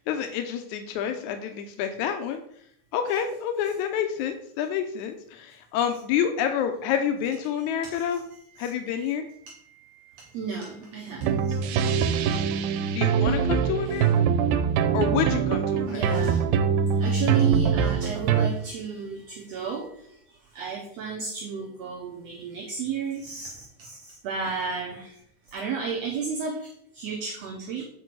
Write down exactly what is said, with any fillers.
That's an interesting choice. I didn't expect that one. Okay, okay, that makes sense. That makes sense. Um, do you ever have you been to America though? Have you been here? No, I haven't. Do you want to come to America, or would you come to America? Yeah, actually, uh, I would like to to go. I have plans to go maybe next year, but I don't know. I, I guess it's a huge country.